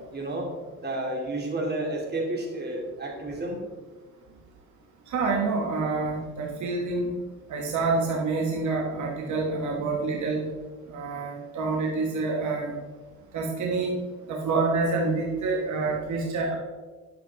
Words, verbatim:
you know, the usual uh, escapist uh, activism. Ha, I know uh, that feeling. I saw this amazing uh, article about little uh, town. It is uh, uh, Tuscany, the Florence, and with uh, twist.